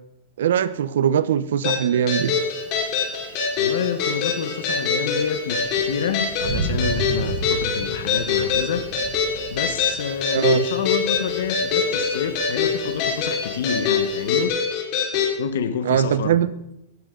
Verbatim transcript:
ايه رأيك في الخروجات والفسح الأيام دي؟ والله الخروجات والفسح الأيام ديت مش كتيرة علشان احنا في فترة امتحانات وهكذا. بس آه، إن شاء الله الفترة الجاية في أجازة الصيف هيبقى في خروجات وفسح كتير، يعني فاهمني؟ ممكن يكون في اه انت سفر. بتحب